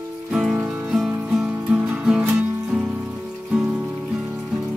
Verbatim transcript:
(no speech)